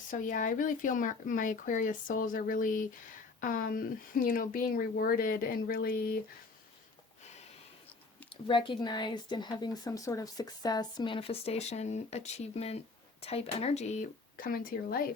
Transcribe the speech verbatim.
So yeah, I really feel my, my Aquarius souls are really, um, you know, being rewarded and really recognized and having some sort of success, manifestation, achievement type energy come into your life.